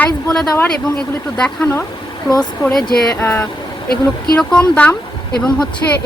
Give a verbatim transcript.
price বলে দেওয়ার এবং এগুলো একটু দেখানোর ক্লোজ করে যে এগুলো কীরকম দাম এবং হচ্ছে